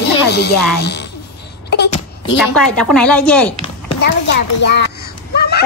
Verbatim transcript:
hơi bị dài. Đọc coi, đọc cái này là gì? Đó bây giờ bây giờ